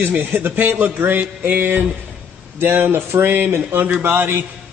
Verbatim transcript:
Excuse me, the paint looked great, and down the frame and underbody,